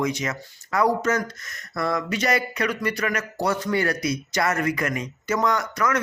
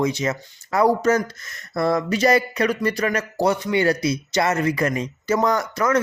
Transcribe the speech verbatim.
હોય છે। આ ઉપરાંત બીજા એક ખેડૂત મિત્રને કોથમીર હતી ચાર વીઘાની, તેમાં ત્રણ